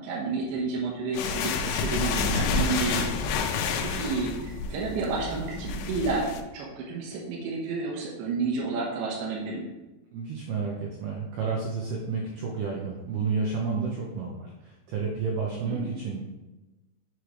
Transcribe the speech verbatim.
Kendimi yeterince motive hissedemiyorum. Terapiye başlamak için illa çok kötü mü hissetmek gerekiyor yoksa önleyici olarak da başlanabilir mi? Hiç merak etme. Kararsız hissetmek çok yaygın. Bunu yaşaman da çok normal. Terapiye Hı başlamak hı. için